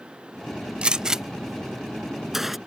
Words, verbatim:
(no speech)